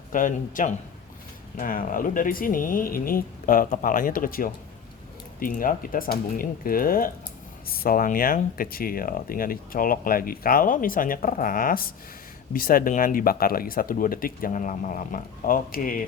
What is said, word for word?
kenceng. Nah, lalu dari sini ini uh, kepalanya tuh kecil. Tinggal kita sambungin ke selang yang kecil. Tinggal dicolok lagi. Kalau misalnya keras, bisa dengan dibakar lagi satu dua detik, jangan lama-lama. Oke,